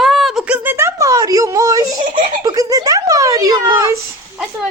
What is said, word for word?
Aa, bu kız neden bağırıyormuş? Bu kız neden bağırıyormuş?